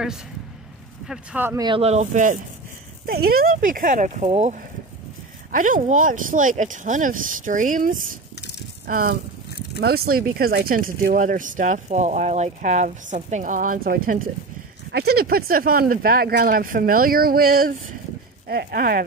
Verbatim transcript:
have taught me a little bit. You know, that'd be kind of cool. I don't watch like a ton of streams, um, mostly because I tend to do other stuff while I like have something on. So I tend to, I tend to put stuff on in the background that I'm familiar with. I,